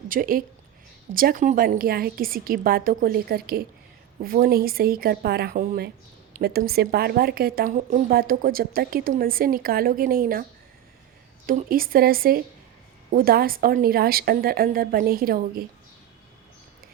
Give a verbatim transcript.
जो एक जख्म बन गया है किसी की बातों को लेकर के, वो नहीं सही कर पा रहा हूँ मैं। मैं तुमसे बार बार कहता हूँ उन बातों को जब तक कि तुम मन से निकालोगे नहीं ना, तुम इस तरह से उदास और निराश अंदर अंदर बने ही रहोगे।